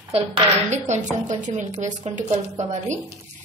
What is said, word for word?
కలుపుకోవాలండి. కొంచెం కొంచెం మిల్క్ వేసుకుంటూ కలుపుకోవాలి.